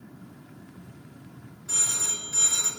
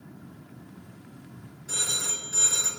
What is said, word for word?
(no speech)